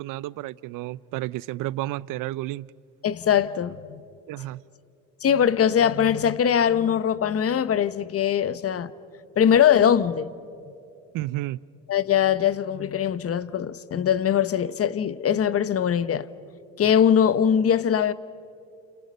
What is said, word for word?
para que no, para que siempre vamos a tener algo limpio. Exacto. Ajá. Sí, porque, o sea, ponerse a crear uno ropa nueva me parece que, o sea, primero, ¿de dónde? Ujú. sea, ya, ya eso complicaría mucho las cosas. Entonces, mejor sería, se- sí, eso me parece una buena idea. Que uno un día se lave